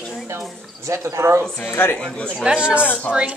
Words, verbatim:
Is that the throat? Cut it, English. That's just spring.